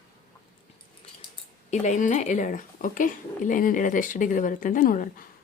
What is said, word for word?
ಈ ಲೈನ್ನ ಎಳೆಯೋಣ. ಓಕೆ, ಈ ಲೈನನ್ನು ಎಳೆದ್ರೆ ಎಷ್ಟು ಡಿಗ್ರಿ ಬರುತ್ತೆ ಅಂತ ನೋಡೋಣ.